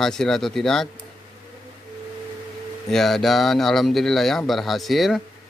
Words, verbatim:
hasil atau tidak ya, dan alhamdulillah ya berhasil.